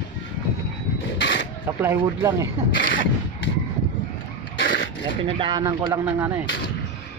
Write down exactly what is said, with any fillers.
Sa plywood lang eh. Kaya pinadaanan ko lang ng ano eh.